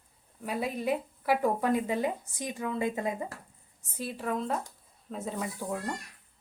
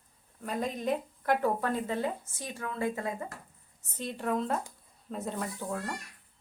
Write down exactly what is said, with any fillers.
ಆಮೇಲೆ ಇಲ್ಲೇ cut open ಇದ್ದಲ್ಲೇ seat round ಐತಲ್ಲ ಇದು ಸೀಟ್ ರೌಂಡ ಮೆಜರ್ಮೆಂಟ್ ತೊಗೊಳ್ಳೋಣ.